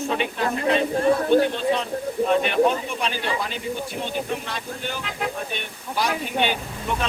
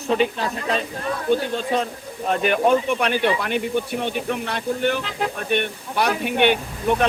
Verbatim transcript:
সঠিক না থাকায় প্রতি বছর যে অল্প পানিতেও পানি বিপদসীমা অতিক্রম না করলেও যে বাঁধ ভেঙে লোকাল